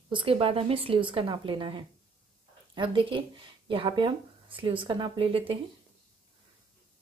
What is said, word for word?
उसके बाद हमें स्लीव्स का नाप लेना है। अब देखिए यहाँ पे हम स्लीव्स का नाप ले लेते हैं।